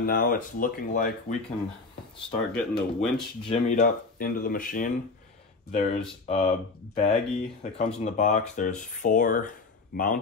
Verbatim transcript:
Now it's looking like we can start getting the winch jimmied up into the machine. There's a baggie that comes in the box. There's four mounts